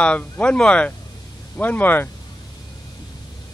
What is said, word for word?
Uh, one more. One more.